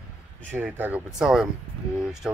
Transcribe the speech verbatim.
Dzisiaj tak obiecałem. Chciałem